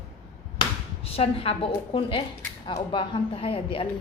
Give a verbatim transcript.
shan xabo ukun eh aa u baahan tahay hadii